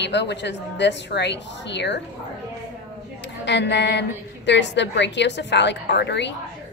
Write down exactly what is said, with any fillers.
which is this right here. And then there's the brachiocephalic artery,